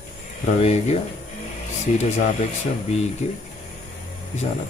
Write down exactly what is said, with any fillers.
ප්‍රවේගය c ට සාපේක්ෂව b ගේ විශාලත්වය.